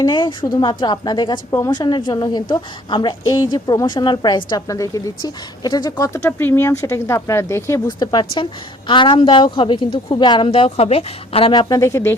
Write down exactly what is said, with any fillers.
শুধুমাত্র আপনাদের কাছে প্রমোশনের জন্য কিন্তু আমরা এই যে প্রমোশনাল প্রাইসটা আপনাদেরকে দিচ্ছি। এটা যে কতটা প্রিমিয়াম সেটা কিন্তু আপনারা দেখে বুঝতে পারছেন। আরামদায়ক হবে, কিন্তু খুবই আরামদায়ক হবে। আর আমি আপনাদেরকে